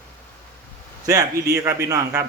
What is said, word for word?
แซ่บอีหลีครับพี่น้องครับ